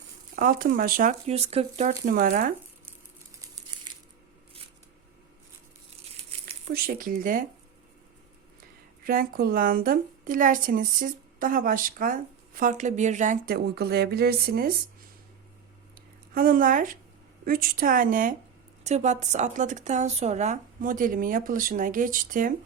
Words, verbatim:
Altın başak yüz kırk dört numara. Bu şekilde renk kullandım. Dilerseniz siz daha başka farklı bir renk de uygulayabilirsiniz. Hanımlar, üç tane tığ battısı atladıktan sonra modelimin yapılışına geçtim.